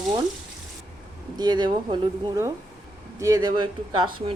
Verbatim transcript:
লবণ দিয়ে দেব, হলুদ গুঁড়ো দিয়ে দেব, একটু কাশ্মীরি